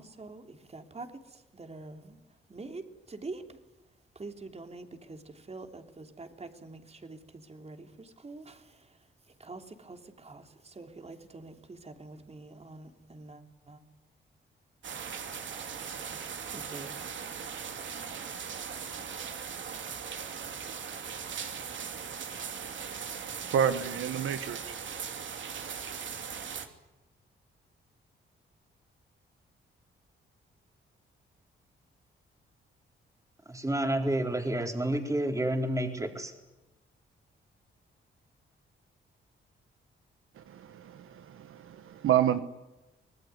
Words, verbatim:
So if you got pockets that are mid to deep, please do donate, because to fill up those backpacks and make sure these kids are ready for school, it costs, it costs, it costs. So if you'd like to donate, please tap in with me on and uh, okay. Pardon me, in the Matrix. She might not be able to hear us. Malikia, you're in the Matrix. Mama.